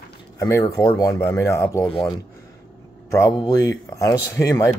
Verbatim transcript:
I may record one, but I may not upload one. Probably, honestly, it might